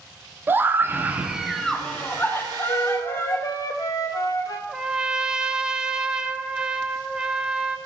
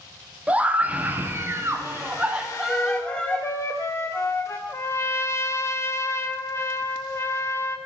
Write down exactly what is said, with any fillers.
(no speech)